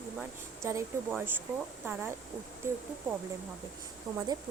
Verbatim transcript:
তোমার যারা একটু বয়স্ক তারা উঠতে একটু প্রবলেম হবে তোমাদের